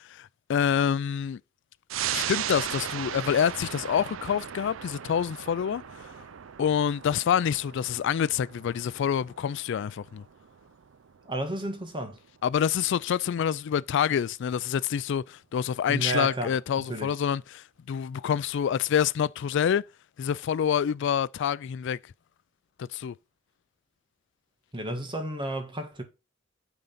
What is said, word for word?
Ähm, stimmt das, dass du, äh, weil er hat sich das auch gekauft gehabt, diese tausend Follower. Und das war nicht so, dass es angezeigt wird, weil diese Follower bekommst du ja einfach nur. Ah, das ist interessant. Aber das ist so trotzdem mal, dass es über Tage ist, ne? Das ist jetzt nicht so, du hast auf einen ja, Schlag klar, äh, tausend Follower, sondern du bekommst so, als wäre es naturell, diese Follower über Tage hinweg dazu. Ja, das ist dann äh, praktisch.